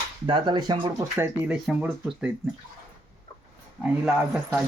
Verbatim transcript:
दाताला शंभर पुसता येते, हिला शंभरच पुसता येत नाही. आणि हिला अभ्यास